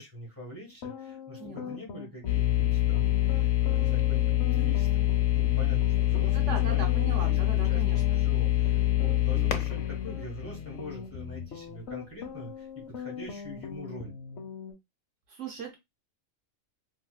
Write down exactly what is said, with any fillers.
в них вовлечься, но чтобы это не были какие-то там, не знаю, капиталисты. Ну, понятно, что взрослые. Да, да, да, поняла, да, да, да, конечно. Тяжело. Вот, должно быть что-нибудь такое, где взрослый может найти себе конкретную и подходящую ему роль. Слушай, это